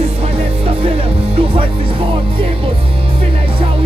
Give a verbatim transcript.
ist mein letzter Wille, nur weil es nicht morgen gehen muss. Vielleicht schau